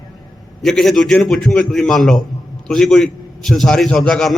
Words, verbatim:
ਜੇ ਕਿਸੇ ਦੂਜੇ ਨੂੰ ਪੁੱਛੂਗੇ, ਤੁਸੀਂ ਮੰਨ ਲਓ ਤੁਸੀਂ ਕੋਈ ਸੰਸਾਰੀ ਸੌਦਾ ਕਰਨਾ